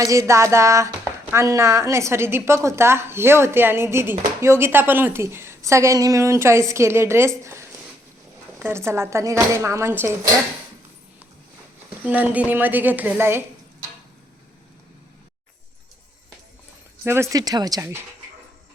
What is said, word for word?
माझे दादा, अण्णा नाही सॉरी दीपक होता, हे होते आणि दीदी योगिता पण होती. सगळ्यांनी मिळून चॉईस केले ड्रेस. तर चला आता निघाले मामांच्या इथं. नंदिनीमध्ये घेतलेला आहे. व्यवस्थित ठेवा चावी.